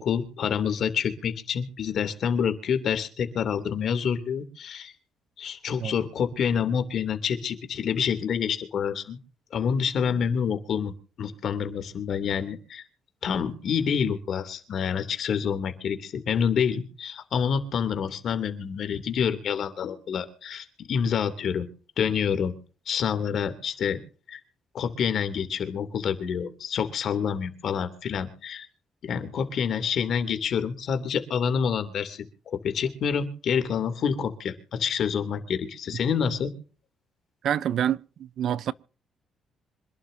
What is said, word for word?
okul paramıza çökmek için bizi dersten bırakıyor. Dersi tekrar aldırmaya zorluyor. Çok Evet. zor kopyayla mopyayla ChatGPT ile bir şekilde geçtik orasını. Ama onun dışında ben memnunum okulumun notlandırmasından yani. Tam iyi değil okul aslında yani açık sözlü olmak gerekirse. Memnun değilim. Ama notlandırmasından memnunum. Böyle gidiyorum yalandan okula. Bir imza atıyorum. Dönüyorum. Sınavlara işte kopyayla geçiyorum. Okulda biliyor. Çok sallamıyor falan filan. Yani kopyayla şeyle geçiyorum. Sadece alanım olan dersi kopya çekmiyorum. Geri kalanı full kopya. Açık söz olmak gerekirse. Senin nasıl? Kanka ben notla